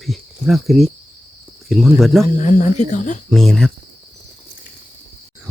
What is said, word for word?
พี่กำลังขึ้นอีกขึ้นบนเบิดเนาะมันมันคือเก่าเนาะเมนครับ